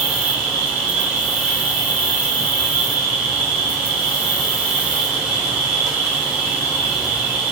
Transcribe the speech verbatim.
(no speech)